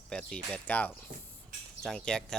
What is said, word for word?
แปดสี่แปดเก้าช่างแจ็คครับ